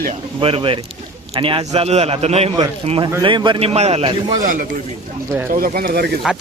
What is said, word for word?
बरं बरं. आणि आज चालू झाला आता नोव्हेंबर नोव्हेंबर निम्मा झाला. चौदा पंधरा तारखेचा.